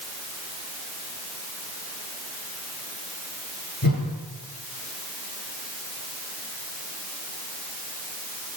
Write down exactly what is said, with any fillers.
(no speech)